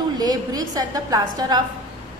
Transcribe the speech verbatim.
to lay bricks at the plaster of